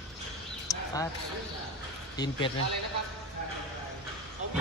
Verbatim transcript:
ตีนเป็ดเลย